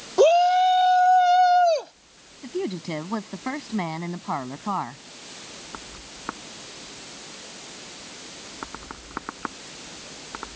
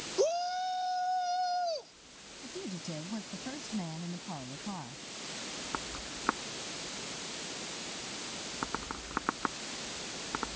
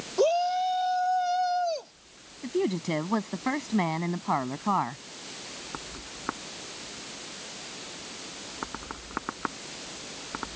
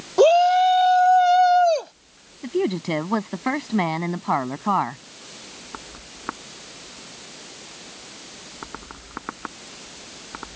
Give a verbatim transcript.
The fugitive was the first man in the parlor car.